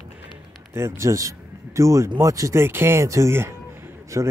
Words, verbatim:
they'll just do as much as they can to you.